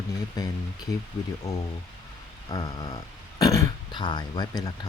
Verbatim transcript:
นี้เป็นคลิปวิดีโอ ถ่ายไว้เป็นหลักฐาน